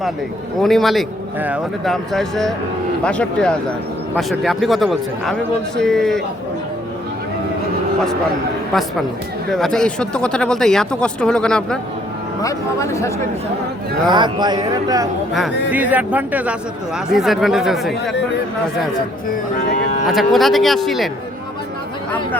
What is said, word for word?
মালিক উনি মালিক হ্যাঁ উনি দাম চাইছে বাষট্টি হাজার বাষট্টি আপনি কত বলছেন আমি বলছি পাঁচপান্ন পাঁচপান্ন আচ্ছা এই সত্য কথাটা বলতে এত কষ্ট হলো কেন আপনার ভাই মোবাইলে শেষ করে দিয়েছেন হ্যাঁ ভাই এর একটা হ্যাঁ ডিসঅ্যাডভান্টেজ আছে তো ডিসঅ্যাডভান্টেজ আছে আচ্ছা আচ্ছা আচ্ছা কোথা থেকে আসছিলেন আমরা